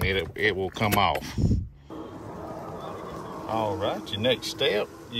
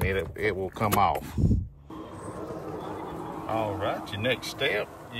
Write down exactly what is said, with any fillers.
it, it will come off. All right, your next step,